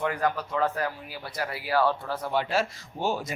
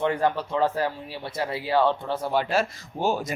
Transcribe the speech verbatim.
for example थोड़ा सा ammonia बचा रह गया और थोड़ा सा वाटर वो